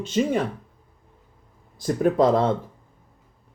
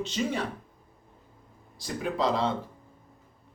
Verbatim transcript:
tinha se preparado